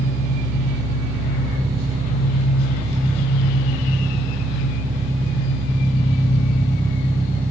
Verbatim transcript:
(no speech)